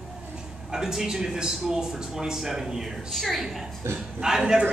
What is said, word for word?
I've been teaching at this school for twenty-seven years. Sure you have. I've never